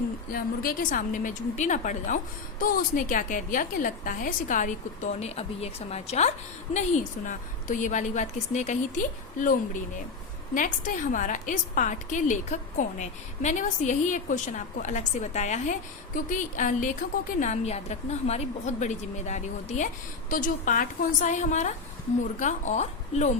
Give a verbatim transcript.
मुर्गे के सामने मैं झूठी ना पड़ जाऊं, तो उसने क्या कह दिया कि लगता है शिकारी कुत्तों ने अभी ये समाचार नहीं सुना। तो ये वाली बात किसने कही थी? लोमड़ी ने। नेक्स्ट है हमारा, इस पाठ के लेखक कौन है। मैंने बस यही एक क्वेश्चन आपको अलग से बताया है, क्योंकि लेखकों के नाम याद रखना हमारी बहुत बड़ी जिम्मेदारी होती है। तो जो पाठ कौन सा है हमारा? मुर्गा और लोमड़ी।